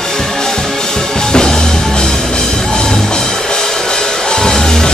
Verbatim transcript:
(no speech)